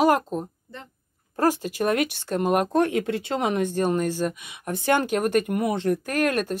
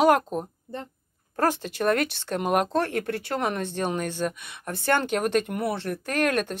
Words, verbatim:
Молоко. Да. Просто человеческое молоко, и причем оно сделано из овсянки. А вот эти можжетель, это